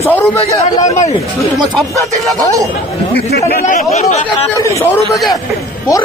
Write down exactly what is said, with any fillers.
showroom में क्या सबका दिन लगा शोरूम में क्या